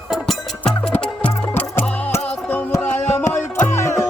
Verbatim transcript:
তোমরা আমায় কি